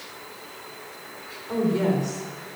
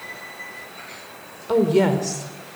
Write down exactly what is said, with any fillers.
Oh yes,